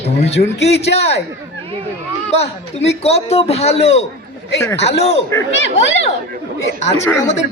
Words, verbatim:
দুইজনকেই চাই? বাহ, তুমি কত ভালো। এই আলো, আজকে আমাদের